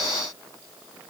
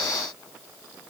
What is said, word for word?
(no speech)